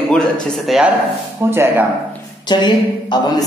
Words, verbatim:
Goods अच्छे से तैयार हो जाएगा। चलिए अब हम